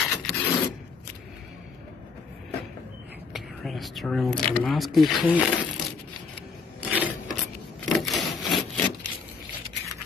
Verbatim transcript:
Rest around with the masking tape.